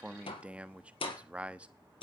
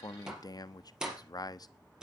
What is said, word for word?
forming a dam which gives rise